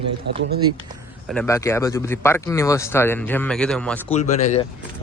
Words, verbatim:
થતું નથી. અને બાકી આ બાજુ બધી પાર્કિંગની વ્યવસ્થા છે. જેમ મેં કીધું એમાં સ્કૂલ બને છે